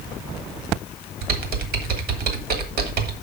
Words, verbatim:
(no speech)